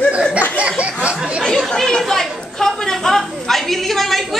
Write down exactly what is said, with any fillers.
Can you please, like, cover them up? I be leaving my food.